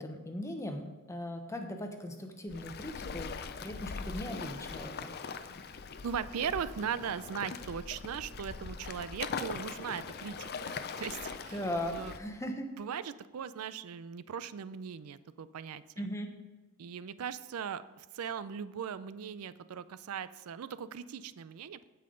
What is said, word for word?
и мнением, э, как давать конструктивную критику, при этом чтобы не обидеть человека? Ну, во-первых, надо знать точно, что этому человеку нужна эта критика. То есть Так. э, бывает же такое, знаешь, э, непрошенное мнение, такое понятие. Мгм. И мне кажется, в целом любое мнение, которое касается, ну, такое критичное мнение,